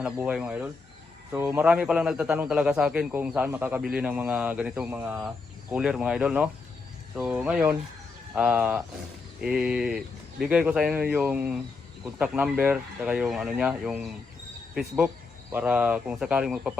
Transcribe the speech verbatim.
na buhay mga idol. So marami palang nagtatanong talaga sa akin kung saan makakabili ng mga ganitong mga cooler mga idol, no? So ngayon, uh, ibigay ko sa inyo yung contact number, saka yung ano niya, yung Facebook, para kung sakaling magpapa